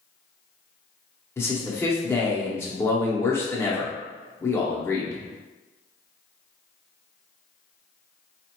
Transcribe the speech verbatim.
This is the fifth day, and it's blowing worse than ever. We all agreed.